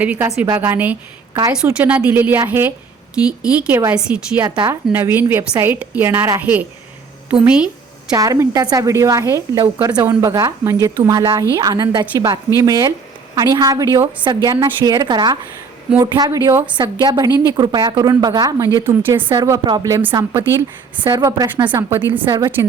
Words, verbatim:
विकास विभागाने काय सूचना दिलेली आहे की ई के वाय सीची आता नवीन वेबसाईट येणार आहे। तुम्ही चार मिनिटाचा व्हिडिओ आहे, लवकर जाऊन बघा म्हणजे तुम्हालाही आनंदाची बातमी मिळेल। आणि हा व्हिडिओ सगळ्यांना शेअर करा। मोठा व्हिडिओ सगळ्या बहिणींनी कृपया करून बघा म्हणजे तुमचे सर्व प्रॉब्लेम संपतील, सर्व प्रश्न संपतील, सर्व चिंता